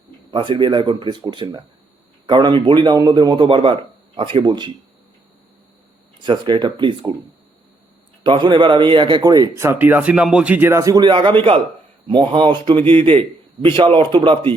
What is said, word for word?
পাশের bell icon press করছেন না, কারণ আমি বলি না অন্যদের মতো বারবার, আজকে বলছি সাবস্ক্রাইবটা প্লিজ করুন। তো আসুন এবার আমি এক এক করে সাতটি রাশির নাম বলছি, যে রাশিগুলির আগামীকাল মহা অষ্টমী তিথিতে বিশাল অর্থপ্রাপ্তি